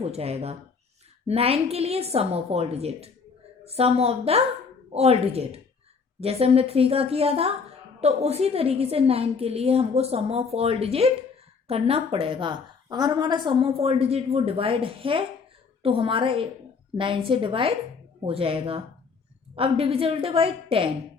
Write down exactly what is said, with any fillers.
हो जाएगा। नाइन के लिए सम of all digit, some of the all digit, जैसे हमने थ्री का किया था तो उसी तरीके से नाइन के लिए हमको सम ऑफ ऑल डिजिट करना पड़ेगा। अगर हमारा सम ऑफ ऑल डिजिट वो डिवाइड है तो हमारा नाइन से डिवाइड हो जाएगा। अब डिविजिबिलिटी बाई टेन,